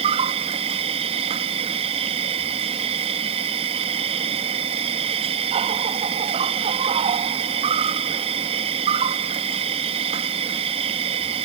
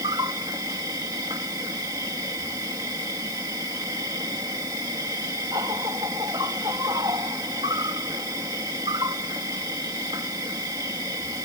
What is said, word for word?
(no speech)